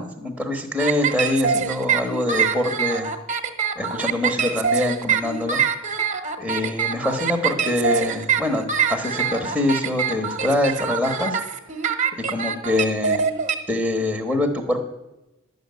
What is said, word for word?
montar bicicleta, ahí haciendo algo de deporte, escuchando música también, combinándolo. Eh, me fascina porque, bueno, haces ejercicio, te distraes, te relajas y como que te vuelve tu cuerpo